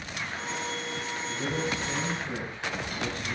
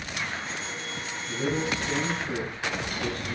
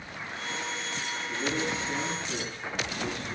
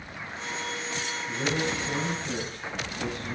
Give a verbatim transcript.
little corn fish.